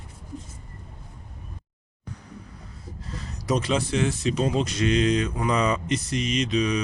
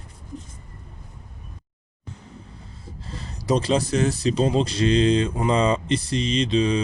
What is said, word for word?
Donc là, c'est c'est bon. Donc j'ai, on a essayé de